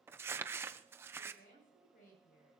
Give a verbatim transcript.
Right here.